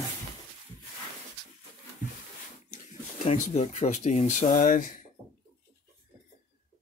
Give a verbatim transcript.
Tank's a bit crusty inside.